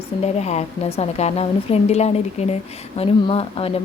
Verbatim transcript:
ിൻ്റെ ഒരു ഹാപ്പിനെസ്സാണ്. കാരണം അവന് ഫ്രണ്ടിലാണ് ഇരിക്കുന്നത്. അവനുമ്മ അവൻ്റെ